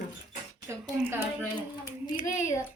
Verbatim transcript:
Ito pong kabre. Hindi